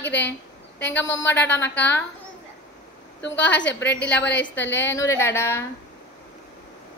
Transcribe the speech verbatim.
कितें तेंका मम्मा डाडा नाका तुमकां हा सेपरेट दिल्या बरें दिसतलें न्हू रे डाडा